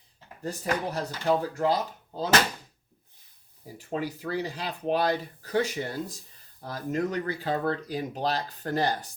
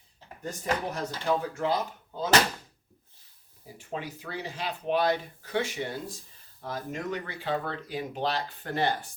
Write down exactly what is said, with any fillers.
This table has a pelvic drop on it and twenty-three and a half wide cushions, uh, newly recovered in black finesse.